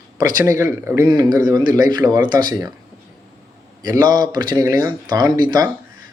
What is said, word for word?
பிரச்சனைகள் அப்படின்னுங்கிறது வந்து லைஃப்பில் வரத்தான் செய்யும். எல்லா பிரச்சனைகளையும் தாண்டி தான்